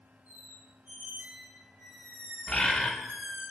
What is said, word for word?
(no speech)